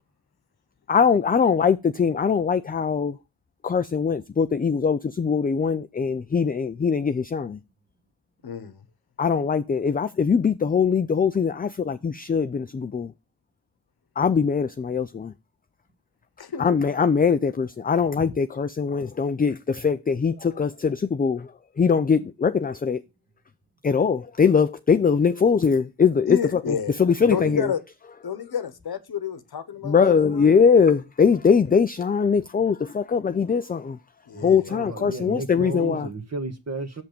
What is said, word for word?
I don't I don't like the team. I don't like how Carson Wentz brought the Eagles over to the Super Bowl they won, and he didn't he didn't get his shine. Mm. I don't like that. If I if you beat the whole league the whole season, I feel like you should be in the Super Bowl. I'll be mad if somebody else won. I'm mad. I'm mad at that person. I don't like that Carson Wentz don't get the fact that he took us to the Super Bowl. He don't get recognized for that at all. They love they love Nick Foles here. It's the it's the fucking yeah. the Philly Philly don't thing here. A, don't he got a statue they was talking about? Bro, yeah, they they they shine Nick Foles the fuck up like he did something. Yeah, whole time Carson yeah, Wentz the reason why. Philly special.